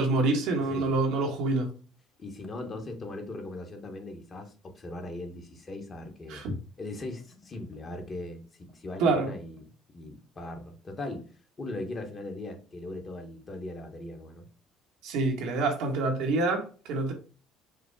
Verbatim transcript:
morirse, no, sí. no, lo, no lo jubilo. Y si no, entonces tomaré tu recomendación también de quizás observar ahí el dieciséis, a ver qué... El dieciséis simple, a ver qué, si, si vale la pena y, y pagarlo. Total, uno lo que quiere al final del día es que logre todo el, todo el día la batería, ¿no? Sí, que le dé bastante batería, que no te...